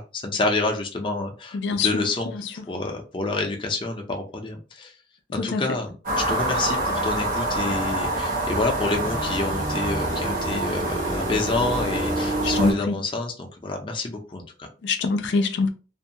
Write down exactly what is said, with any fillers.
Ça me servira justement, heu, Bien de sûr, leçon bien sûr. pour, heu, pour leur éducation, ne pas reproduire. En Tout tout à fait. cas, je te remercie pour ton écoute et et voilà, pour les mots qui ont été, heu, qui ont été, heu, apaisants et qui Je sont t'en allés dans prie. mon sens donc voilà, merci beaucoup en tout cas. Je t'en prie, je t'en